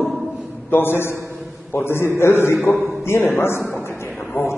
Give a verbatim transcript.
Entonces, por decir, el rico tiene más porque tiene mucho.